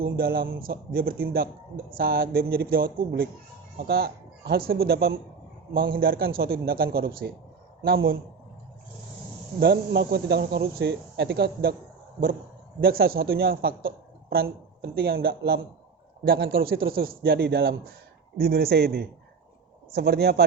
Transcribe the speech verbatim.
dalam dia bertindak saat dia menjadi pejabat publik, maka hal tersebut dapat menghindarkan suatu tindakan korupsi. Namun dalam melakukan tindakan korupsi, etika tidak ber, tidak satu-satunya faktor peran penting yang dalam tindakan korupsi terus terjadi dalam di Indonesia ini. Sepertinya